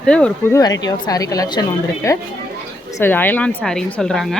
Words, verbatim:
ஒரு புது variety of sari collection வந்திருக்கு. ஸோ இது அயலான் சாரின்னு சொல்கிறாங்க.